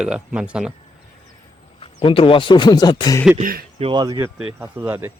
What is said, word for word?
माणसानं कोणतर वाज सोडून जाते हे वाज घेते असं झाले.